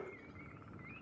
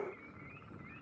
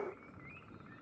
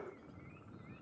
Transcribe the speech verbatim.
(no speech)